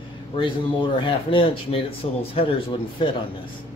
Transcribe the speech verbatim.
raising the motor half an inch made it so those headers wouldn't fit on this.